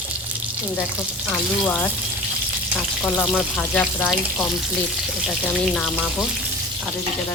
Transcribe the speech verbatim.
দেখো আলু আর কাঁচকলা আমার ভাজা প্রায় কমপ্লিট, এটাকে আমি নামাবো। আর এদিকে